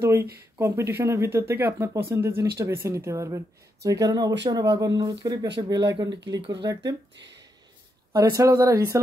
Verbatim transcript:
ওই কম্পিটিশনের ভিতর থেকে আপনার পছন্দের জিনিসটা বেছে নিতে পারবেন। সো এই কারণে অবশ্যই আমরা বারবার অনুরোধ করি পাশে বেল আইকনটি ক্লিক করে রাখতে। আর এছাড়াও যারা রিসেলার